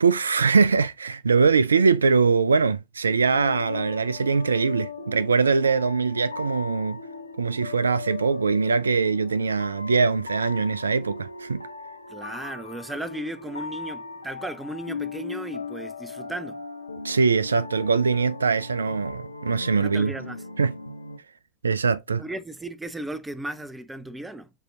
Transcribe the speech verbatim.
Puf, lo veo difícil, pero bueno, sería, la verdad que sería increíble. Recuerdo el de dos mil diez como, como si fuera hace poco, y mira que yo tenía diez, once años en esa época. Claro, o sea, lo has vivido como un niño, tal cual, como un niño pequeño y pues disfrutando. Sí, exacto, el gol de Iniesta, ese no, no se me No te olvida. olvidas más. Exacto. ¿Podrías decir que es el gol que más has gritado en tu vida, no?